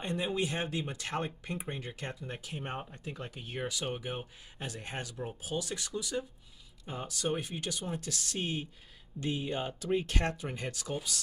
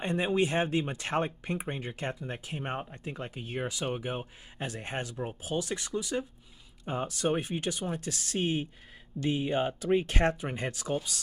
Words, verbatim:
And then we have the metallic pink Ranger Captain that came out, I think, like a year or so ago as a Hasbro Pulse exclusive. Uh, so if you just wanted to see the uh, three Catherine head sculpts,